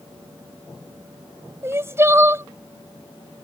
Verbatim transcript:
Please don't.